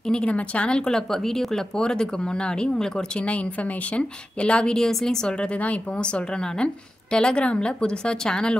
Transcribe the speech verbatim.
இன்றைக்கி நம்ம சேனலுக்குள்ளே போ வீடியோக்குள்ளே போகிறதுக்கு முன்னாடி உங்களுக்கு ஒரு சின்ன இன்ஃபர்மேஷன். எல்லா வீடியோஸ்லையும் சொல்கிறது தான் இப்போவும் சொல்கிறேன். நான் டெலகிராமில் புதுசாக சேனல்